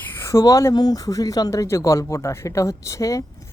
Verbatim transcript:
সুবল এবং সুশীল চন্দ্রের যে গল্পটা সেটা হচ্ছে